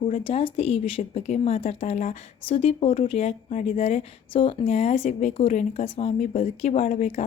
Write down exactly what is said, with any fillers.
ಕೂಡ ಜಾಸ್ತಿ ಈ ವಿಷಯದ ಬಗ್ಗೆ ಮಾತಾಡ್ತಾ ಇಲ್ಲ. ಸುದೀಪ್ ಅವರು ರಿಯಾಕ್ಟ್ ಮಾಡಿದ್ದಾರೆ. ಸೊ ನ್ಯಾಯ ಸಿಗಬೇಕು, ರೇಣುಕಾಸ್ವಾಮಿ ಬದುಕಿ ಬಾಳಬೇಕಾ